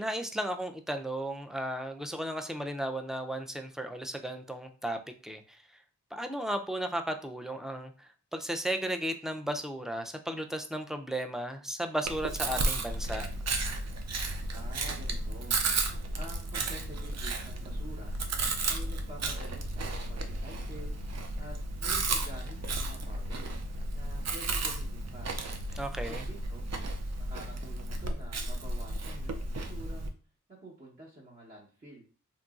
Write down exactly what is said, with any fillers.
Nais lang akong itanong, ah, gusto ko lang kasi malinawan na once and for all sa ganitong topic, eh. Paano nga po nakakatulong ang pagse-segregate ng basura sa paglutas ng problema sa basura sa ating bansa? Ah, ganito. Ang pagse-segregate ng basura ay nagpapadala sa pag-recycle at muli paggamit ng mga bagay na pwedeng gamitin pa. Okey. Dito, nakakatulong ito na mabawasan yung basurang napupunta sa mga landfill.